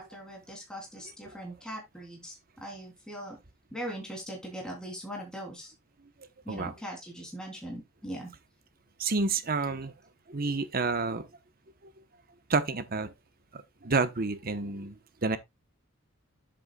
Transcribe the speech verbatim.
After we've discussed these different cat breeds, I feel very interested to get at least one of those, you oh, know, wow. cats you just mentioned. Yeah. Since um we uh talking about uh, dog breed in the next